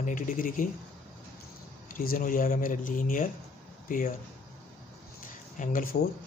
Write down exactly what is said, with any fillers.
One eighty degree की, reason हो जाएगा मेरा लीनियर पेयर। Angle four